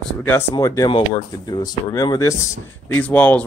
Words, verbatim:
So we got some more demo work to do. So remember this, these walls